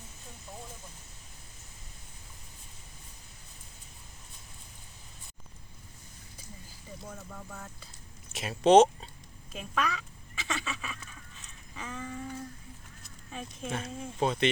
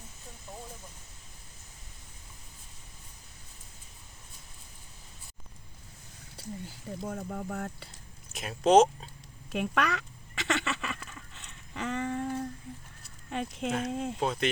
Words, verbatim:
เครื่องโต๊ะเลยบนไหนเดี๋ยวบอละบาบาดแข็งโป๊ะแข็งป้าอ่าโอเคปกติ